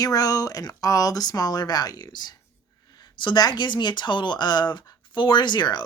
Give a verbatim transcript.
zero and all the smaller values. So that gives me a total of four zeros.